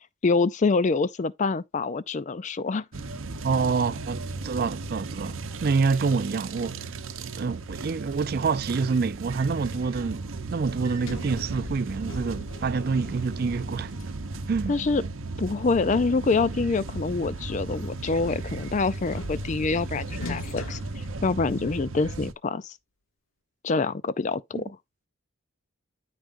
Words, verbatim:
留子有留子的办法，我只能说。哦，我知道了，知道了，知道了。那应该跟我一样，我，嗯、我因为我挺好奇，就是美国它那么多的那么多的那个电视会员，这个大家都一个个订阅过来。但是不会，但是如果要订阅，可能我觉得我周围可能大部分人会订阅，要不然就是 Netflix，要不然就是 Disney Plus，这两个比较多。